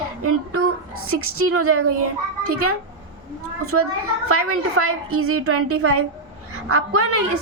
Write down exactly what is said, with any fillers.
Into sixteen हो जाएगा ये, ठीक है। उसके बाद five into five easy twenty five. आपको है ना